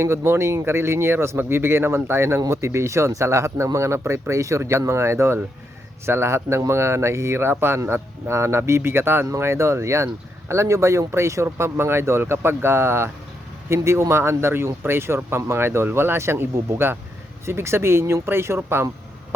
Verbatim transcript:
Good morning Karilhinyeros, magbibigay naman tayo ng motivation sa lahat ng mga na-pressure dyan mga idol, sa lahat ng mga nahihirapan at uh, nabibigatan mga idol. Yan, alam nyo ba yung pressure pump mga idol, kapag uh, hindi umaandar yung pressure pump mga idol, wala siyang ibubuga. So ibig sabihin yung pressure pump,